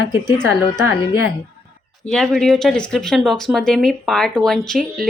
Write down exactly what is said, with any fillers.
किती चालवता आलेली आहे. या व्हिडिओच्या डिस्क्रिप्शन बॉक्समध्ये मी पार्ट वनची